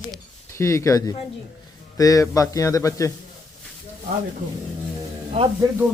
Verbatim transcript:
ਠੀਕ ਹੈ ਜੀ। ਹਾਂਜੀ ਤੇ ਬਾਕੀਆਂ ਦੇ ਬੱਚੇ ਆ ਵੇਖੋ ਆ ਫਿਰ ਦੋ